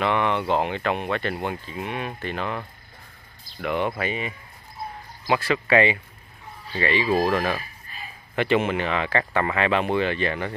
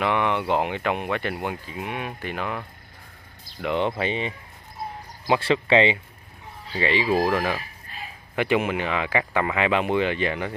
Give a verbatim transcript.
nó gọn ở trong quá trình vận chuyển thì nó đỡ phải mất sức cây gãy gụa rồi nữa. Nói chung mình cắt tầm hai ba mươi là về nó